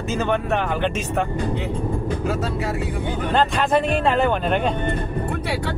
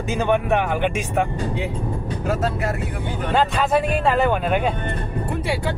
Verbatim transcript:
दिनु पर्यो नि त हल्का डिस त ए रतन कार्कीको मिठो ना थाहा छैन कि नाले भनेर क्या कुन चाहिँ